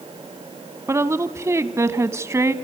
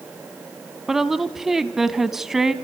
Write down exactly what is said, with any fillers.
But a little pig that had strayed